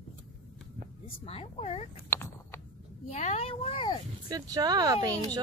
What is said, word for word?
This might work. Yeah, it worked. Good job, Yay. Angel.